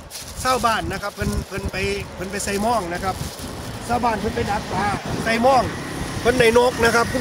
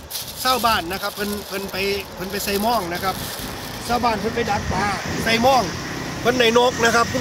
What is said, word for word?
ชาวบ้านนะครับเพิ่นเพิ่นไปเพิ่นไปใส่ม่องนะครับชาวบ้านเพิ่นไปดักปลาใส่ม่องเพิ่นในนกนะครับ